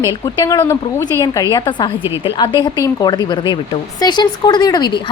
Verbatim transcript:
മേൽ കുറ്റങ്ങളൊന്നും പ്രൂവ് ചെയ്യാൻ കഴിയാത്ത സാഹചര്യത്തിൽ അദ്ദേഹത്തെയും കോടതി വെറുതെ വിട്ടു. സെഷൻസ് കോടതിയുടെ വിധി